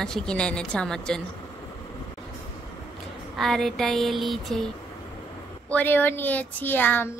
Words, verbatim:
শিখি না এনেছে আমার জন্য। আর এটা এলিছে, ওরেও নিয়েছি আমি।